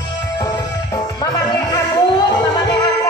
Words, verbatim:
Mamane aku, mamane